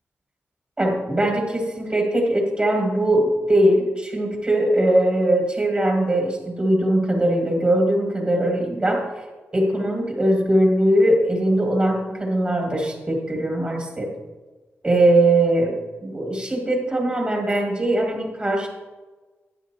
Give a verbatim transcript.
Yani bence kesinlikle tek etken bu değil. Çünkü e, çevremde işte duyduğum kadarıyla, gördüğüm kadarıyla ekonomik özgürlüğü elinde olan kadınlar da şiddet görüyor maalesef. E, Bu şiddet tamamen bence yani karşı